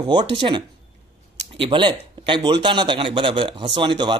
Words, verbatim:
હોઠ છે ને એ ભલે કાંઈ બોલતા નહોતા, કારણ કે બધા હસવાની તો વાત